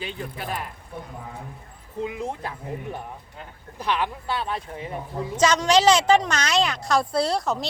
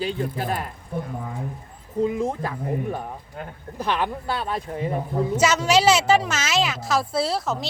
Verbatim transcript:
จะหยุดก็ได้คุณรู้จักผมเหรอผมถามหน้าตาเฉยเลยคุณจำไว้เลยต้นไม้อ่ะเขาซื้อเขามี